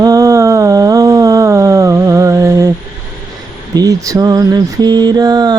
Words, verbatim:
পিছন ফিরা